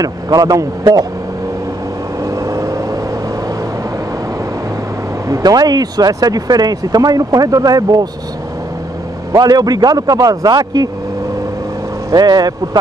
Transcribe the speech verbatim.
Ela dá um pó. Então é isso, essa é a diferença. Estamos aí no corredor da Rebouças. Valeu, obrigado Kawasaki é, por estar